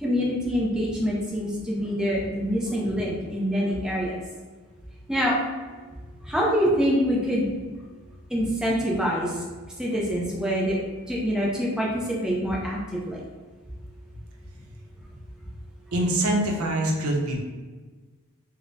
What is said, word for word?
community engagement seems to be the, the missing link in many areas. Now, how do you think we could incentivize citizens with, to, you know, to participate more actively? Incentivize could be